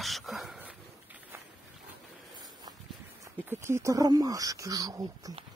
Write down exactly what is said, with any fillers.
ромашка. И какие-то ромашки желтые.